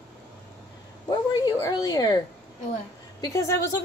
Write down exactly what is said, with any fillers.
Where were you earlier? What? Because I was over